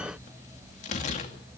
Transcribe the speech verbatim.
(no speech)